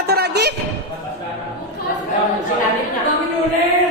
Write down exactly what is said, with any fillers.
Satu lagi.